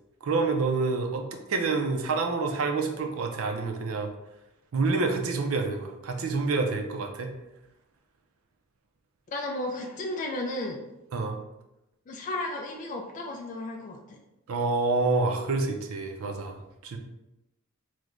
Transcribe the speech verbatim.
그러면 너는 어떻게든 사람으로 살고 싶을 것 같아? 아니면 그냥 물리면 같이 좀비가 되는 거야? 같이 좀비가 될 것 같아? 나는 뭐 그쯤 되면은 어. 살아가 의미가 없다고 생각을 할 것 같아. 어, 아, 그럴 수 있지. 맞아. 주-